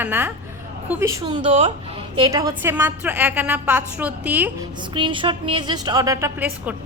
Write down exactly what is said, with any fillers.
আনা, খুবই সুন্দর। এটা হচ্ছে মাত্র এক আনা পাঁচ রতি। স্ক্রিনশট নিয়ে জাস্ট অর্ডারটা প্লেস করতে